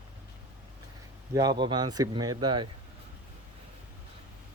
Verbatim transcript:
ยาวประมาณสิบเมตรได้